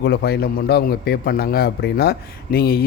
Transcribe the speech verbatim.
இவ்வளோ ஃபைன் அமௌண்ட்டோ அவங்க பே பண்ணாங்க அப்படின்னா நீங்கள்